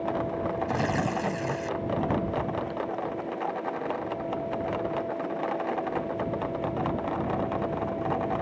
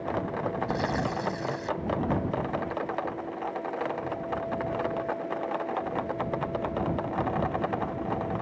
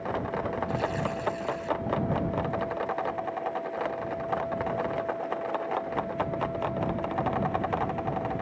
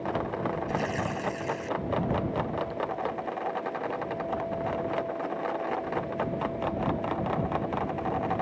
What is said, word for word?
(no speech)